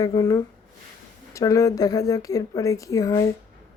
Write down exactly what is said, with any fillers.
এখনো। চলো দেখা যাক এরপরে কি হয়।